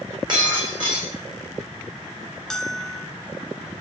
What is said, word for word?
(no speech)